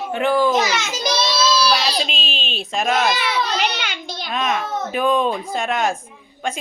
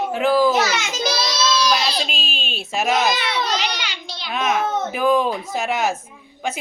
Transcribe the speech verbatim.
Role, વાંસળી સરસ, હા ઢોલ સરસ.